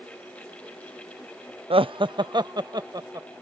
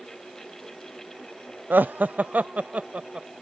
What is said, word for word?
(no speech)